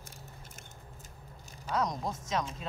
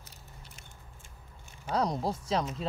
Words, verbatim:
ああ、もうボスちゃんも開